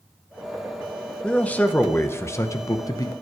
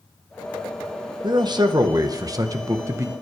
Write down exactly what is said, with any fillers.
There are several ways for such a book to be